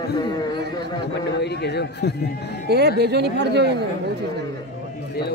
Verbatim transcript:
ए बेजो नहीं फट जाओ